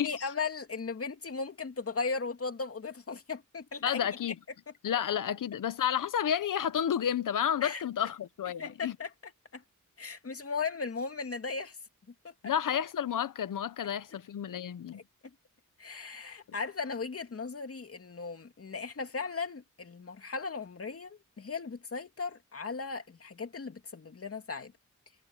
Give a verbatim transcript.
في امل ان بنتي ممكن تتغير وتوضب اوضتها في يوم من لا ده اكيد. الايام. لا لا اكيد، بس على حسب يعني هي هتنضج امتى بقى. انا نضجت متاخر شويه يعني. مش مهم، المهم ان ده يحصل. لا هيحصل، مؤكد مؤكد هيحصل في يوم من الايام يعني. عارفة، أنا وجهة نظري إنه إن إحنا فعلا المرحلة العمرية هي اللي بتسيطر على الحاجات اللي بتسبب لنا سعادة.